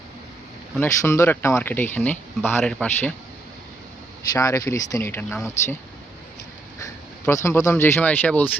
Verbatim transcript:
অনেক সুন্দর একটা মার্কেট এখানে বাহারের পাশে, শাহরে ফিলিস্তিনি এটার নাম হচ্ছে। প্রথম প্রথম যে সময় এসে বলছে